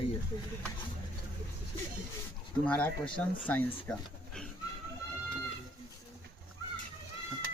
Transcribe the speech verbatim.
तुम्हारा question science का